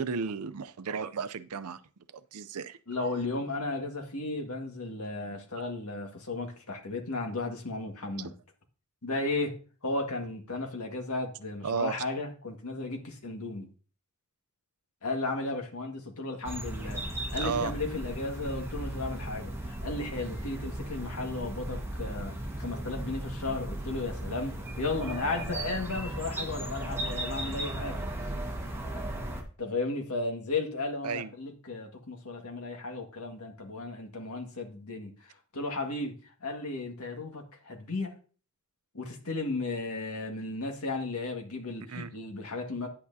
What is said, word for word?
غير المحاضرات بقى في الجامعة بتقضيه ازاي؟ لو اليوم انا اجازه فيه بنزل آه، اشتغل آه، في سوبر ماركت تحت بيتنا عند واحد اسمه عم محمد. ده ايه هو كان انا في الاجازه قاعد مش ورايا اه. حاجه، كنت نازل اجيب كيس اندومي. قال لي عامل ايه يا باشمهندس؟ قلت له الحمد لله. قال لي بتعمل اه. ايه في الاجازه؟ قلت له مش بعمل حاجه. قال لي حلو، تيجي تمسك لي المحل واقبضك آه، خمس تلاف جنيه في الشهر. قلت له يا سلام، يلا ما انا قاعد زهقان بقى مش ورايا حاجه ولا بلعب ولا بعمل اي حاجه. انت فاهمني؟ فنزلت قال لي ولا ايوه. هخليك تكنس ولا تعمل اي حاجه والكلام ده، انت مهندس، انت مهندس قد الدنيا. قلت له حبيبي. قال لي انت يا دوبك هتبيع وتستلم آه، من الناس يعني اللي هي بتجيب ال- مم. ال- بالحاجات من